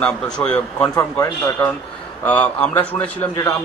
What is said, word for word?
confirm করেন, তার কারণ আমরা শুনেছিলাম যেটা